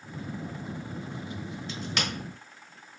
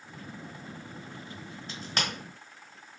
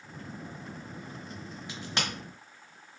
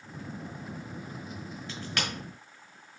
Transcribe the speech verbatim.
(no speech)